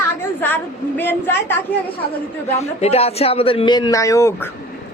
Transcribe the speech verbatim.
আগে যার মেন যায় তাকে আগে সাজা দিতে হবে। আমরা এটা আছে আমাদের মেন নায়ক।